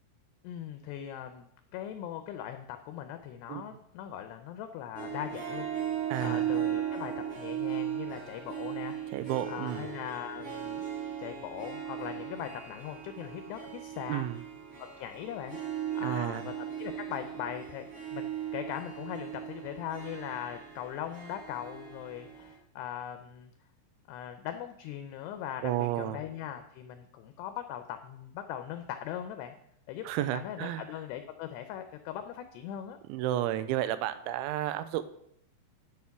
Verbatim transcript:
Ừm, thì, ờ, cái mô cái loại hình tập của mình á thì Ừm. nó nó, gọi là, nó rất là đa dạng luôn. À, từ À. những cái bài tập nhẹ nhàng như là chạy bộ nè, Chạy bộ, ờ, hay ừm. là, ừm, chạy bộ, hoặc là những cái bài tập nặng hơn một chút như là hít đất, hít xà, Ừm. bật nhảy đó bạn. Ờ, À. và thậm chí là các bài bài thể mình kể cả mình cũng hay luyện tập thể dục thể thao như là cầu lông, đá cầu, rồi, ờ, ờ, đánh bóng chuyền nữa. Và đặc biệt gần đây Ồ. nha, thì mình cũng có bắt đầu tập bắt đầu nâng tạ đơn đó bạn, để giúp mình cảm thấy là nâng tạ đơn để cho cơ thể phát cơ bắp nó phát triển hơn á. Rồi, như vậy là bạn đã áp dụng